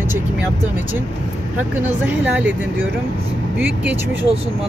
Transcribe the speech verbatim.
çekim yaptığım için hakkınızı helal edin diyorum. Büyük geçmiş olsun